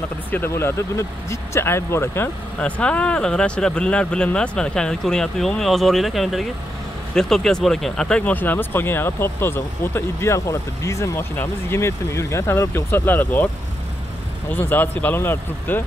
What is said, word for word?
Bunaqa diskada bo'ladi. Buni jichcha ayb bor ekan. Sal g'ira-shira bilinar bilinmas. Mana kamerada ko'rinyapti yo'qmi? Yozib yuboringlar kameradaga. Dextopkasi bor ekan. Atak mashinamiz qolgan yog'i top-toza, o'ta ideal holatda. Bizim mashinamiz yigirma yetti ming yurgan, tonirovka ruxsatlari bor. Uzun zavodskiy ballonlar turibdi.